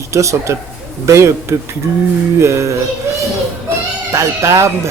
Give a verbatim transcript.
résultats sont bien un peu plus euh, palpables